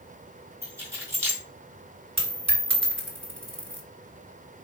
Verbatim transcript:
(no speech)